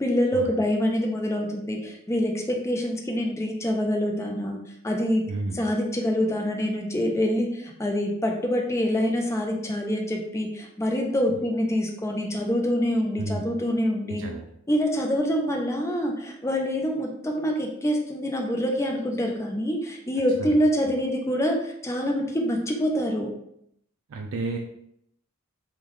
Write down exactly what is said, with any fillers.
పిల్లల్లో ఒక భయమనేది మొదలవుతుంది. వీళ్ళ ఎక్స్‌పెక్టేషన్స్‌కి నేను రీచ్ అవ్వగలుగుతానా? అది హ్మ్. సాధించగలుగుతానా? నేను చే వెళ్లి అది పట్టుబట్టి ఎలా అయినా సాధించాలి అని చెప్పి మరింత ఒత్తిడిని తీసుకొని చదువుతూనే ఉండి, హ్మ్. చదువుతూనే ఉండి నిజంగా. ఇలా చదవడం వల్ల వాళ్ళేదో మొత్తం నాకు ఎక్కేస్తుంది నా బుర్రకి అనుకుంటారు కానీ, ఈ ఖచ్చితంగా. ఒత్తిడిలో చదివేది కూడా చాలా మటికి మర్చిపోతారు. అంటే